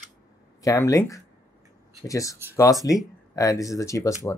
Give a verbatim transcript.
Camlink, which is costly, and this is the cheapest one.